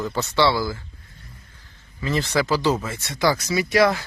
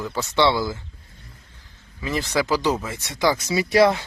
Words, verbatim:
поставили. Мені все подобається. Так, сміття